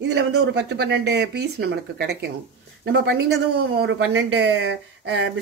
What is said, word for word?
இதில் வந்து ஒரு பத்து பன்னெண்டு பீஸ் நம்மளுக்கு கிடைக்கும். நம்ம பண்ணினதும் ஒரு பன்னெண்டு